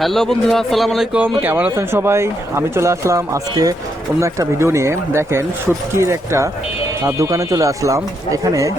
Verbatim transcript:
Hello বন্ধুরা, আসসালামু আলাইকুম। কেমন আছেন সবাই? আমি চলে আসলাম আজকে অন্য একটা ভিডিও নিয়ে। দেখেন, শুটকির একটা দোকানে চলে আসলাম। এখানে